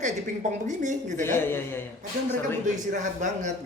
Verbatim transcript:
kayak di pingpong begini gitu kan. Iya, iya, iya. Padahal mereka sering butuh istirahat banget